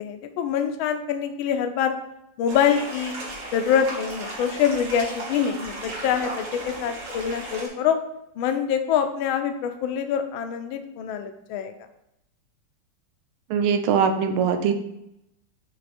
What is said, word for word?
हैं। देखो मन शांत करने के लिए हर बार मोबाइल की ज़रूरत नहीं है, सोशल मीडिया की भी नहीं है। बच्चा है, बच्चे के साथ खेलना शुरू करो, मन देखो अपने आप ही प्रफुल्लित और आनंदित होना लग जाएगा। ये तो आपने बहुत ही